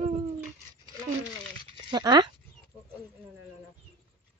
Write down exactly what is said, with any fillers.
Ah?